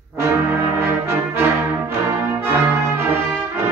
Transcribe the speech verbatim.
(no speech)